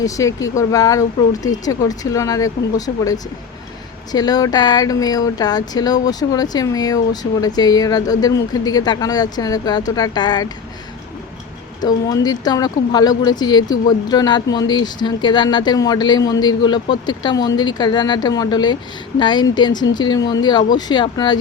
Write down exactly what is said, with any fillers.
এসে কি করবে, আর উপরে উঠতে ইচ্ছে করছিল না, দেখুন বসে পড়েছে। ছেলেও টায়ার্ড, মেয়েও টায়ার্ড, ছেলেও বসে পড়েছে, মেয়েও বসে পড়েছে। এরা ওদের মুখের দিকে তাকানো যাচ্ছে না, দেখো এতটা টায়ার্ড। তো মন্দির তো আমরা খুব ভালো ঘুরেছি, যেহেতু বদ্রনাথ মন্দির, কেদারনাথের মডেলের মন্দিরগুলো, প্রত্যেকটা মন্দিরই কেদারনাথের মডেলে, নাইন টেন সেঞ্চুরির মন্দির। অবশ্যই আপনারা